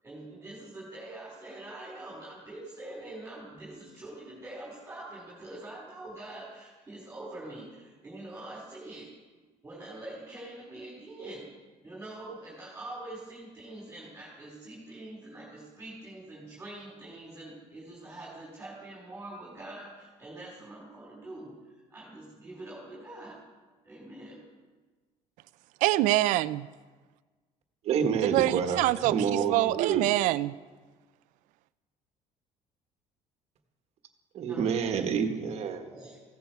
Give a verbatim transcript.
And this is the day I said I am. I've been saying it, and I'm, this is truly the day I'm stopping because I know God is over me. And, you know, I see it when that lady came to me again, you know, and I always see things and I can see things and I can speak things and dream things. And it's just I have to tap in more with God. And that's what I'm going to do. I just give it over to God. Amen. Amen. Amen, Dequetta, you sound so Come peaceful. on. Amen. Amen. Amen.